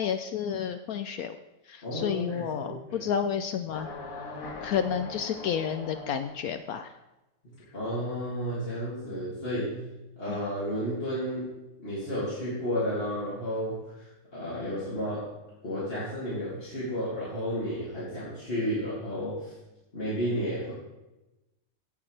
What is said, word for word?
也是混血，所以我不知道为什么，可能就是给人的感觉吧。哦，这样子，所以呃，伦敦你是有去过的咯，然后呃，有什么国家是你没有去过，然后你很想去，然后 maybe 你也会